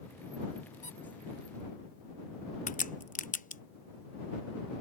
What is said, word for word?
(no speech)